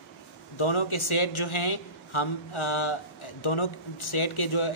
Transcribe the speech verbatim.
दोनों के सेट जो हैं हम आ, दोनों सेट के जो